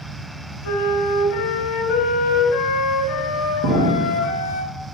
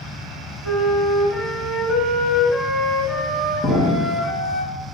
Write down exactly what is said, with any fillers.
(no speech)